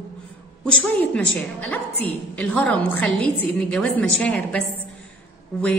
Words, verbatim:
وشويه مشاعر. قلبتي الهرم وخليتي ان الجواز مشاعر بس و